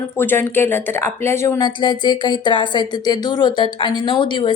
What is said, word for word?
पूजन केलं तर आपल्या जीवनातल्या जे काही त्रास आहेत ते दूर होतात आणि नऊ दिवस